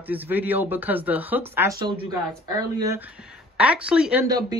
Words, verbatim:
this video because the hooks I showed you guys earlier actually end up being